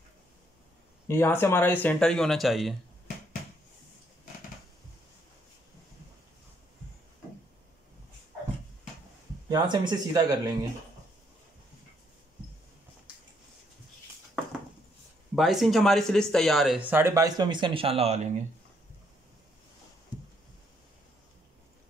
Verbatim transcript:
यहाँ से हमारा ये सेंटर ही होना चाहिए। यहाँ से हम इसे सीधा कर लेंगे। बाईस इंच हमारी स्लिट्स तैयार है। साढ़े बाईस पे हम इसका निशान लगा लेंगे।